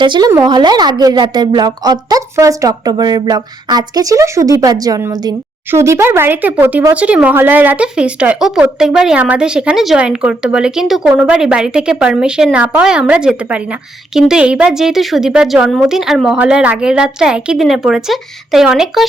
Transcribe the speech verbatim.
এটা ছিল মহালয়ার আগের রাতের ব্লগ, অর্থাৎ ফার্স্ট অক্টোবরের ব্লগ। আজকে ছিল সুদীপার জন্মদিন। সুদীপার বাড়িতে প্রতি বছরই মহালয়ার রাতে ফিস্ট হয় ও প্রত্যেকবারই আমাদের সেখানে জয়েন করতে বলে, কিন্তু কোনোবারই বাড়ি থেকে পারমিশন না পাওয়ায় আমরা যেতে পারি না। কিন্তু এইবার যেহেতু সুদীপার জন্মদিন আর মহালয়ার আগের রাতটা একই দিনে পড়েছে, তাই অনেক